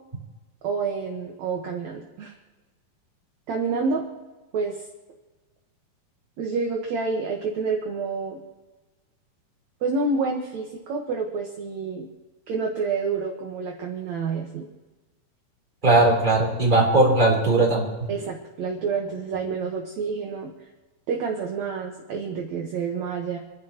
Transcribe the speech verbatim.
o, en, o caminando. Caminando, pues, pues yo digo que hay, hay que tener como, pues no un buen físico, pero pues sí que no te dé duro como la caminada y así. Claro, claro. Y más por la altura también. Exacto, la altura, entonces hay menos oxígeno, te cansas más, hay gente que se desmaya.